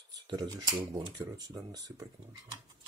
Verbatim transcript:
Сейчас еще бункер вот сюда насыпать нужно.